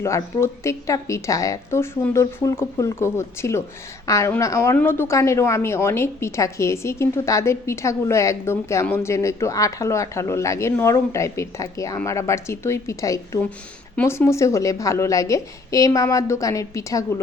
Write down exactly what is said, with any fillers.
আর প্রত্যেকটা পিঠা এত সুন্দর ফুলকো ফুলকো হচ্ছিল। আর অন্য দোকানেরও আমি অনেক পিঠা খেয়েছি, কিন্তু তাদের পিঠাগুলো একদম কেমন যেন একটু আঠালো আঠালো লাগে, নরম টাইপের থাকে। আমার আবার চিতই পিঠা একটু মুসমুসে হলে ভালো লাগে। এই মামার দোকানের পিঠাগুলো